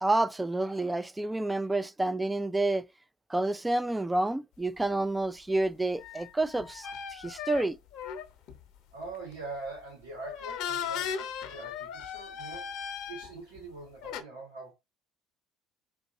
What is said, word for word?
Absolutely. I still remember standing in the Colosseum in Rome. You can almost hear the echoes of s- history. Oh yeah, and the artwork and the, archi- the architecture, you know, it's incredible. You know how